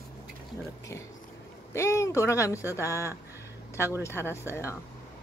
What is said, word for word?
이렇게 뺑 돌아가면서 다 자구를 달았어요.